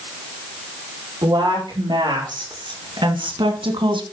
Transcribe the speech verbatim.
black masks and spectacles